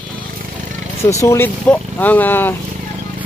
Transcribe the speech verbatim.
Susulid po ang uh,